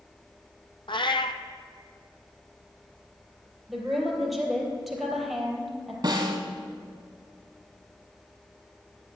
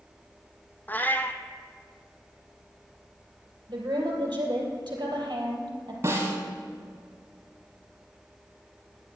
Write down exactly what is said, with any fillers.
The groom of the gibbet took up a hand and